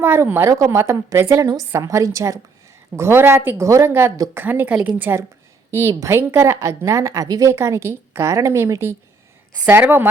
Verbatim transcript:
వారు మరొక మతం ప్రజలను సంహరించారు. ఘోరాతి ఘోరంగా దుఃఖాన్ని కలిగించారు. ఈ భయంకర అజ్ఞాన అవివేకానికి కారణమేమిటి? సర్వ